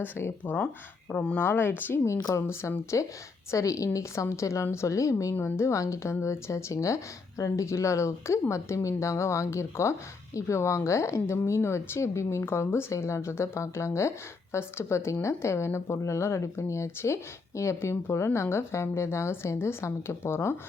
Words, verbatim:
செய்ய போகிறோம். ரொம்ப நாள் ஆயிடுச்சு மீன் குழம்பு சமைச்சு. சரி இன்றைக்கி சமைச்சிடலான்னு சொல்லி மீன் வந்து வாங்கிட்டு வந்து வச்சாச்சுங்க. ரெண்டு கிலோ அளவுக்கு மத்தி மீன் தாங்க வாங்கியிருக்கோம். இப்போ வாங்க இந்த மீனை வச்சு எப்படி மீன் குழம்பு செய்யலான்றதை பார்க்கலாங்க. ஃபஸ்ட்டு பார்த்திங்கன்னா தேவையான பொருளெல்லாம் ரெடி பண்ணியாச்சு. எப்பயும் போல் நாங்கள் ஃபேமிலியாக தாங்க சேர்ந்து சமைக்க போகிறோம்.